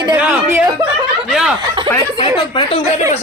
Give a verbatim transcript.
Video. Yo, paitong paitong gabi